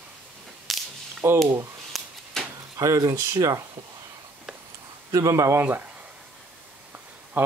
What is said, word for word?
哦，还有点气啊！日本百旺仔。